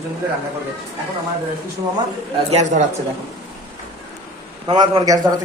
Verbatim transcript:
মিলে রান্না করবে। এখন আমার কৃষ্ণ মামা গ্যাস ধরাচ্ছে, দেখো মামা তোমার গ্যাস ধরাতে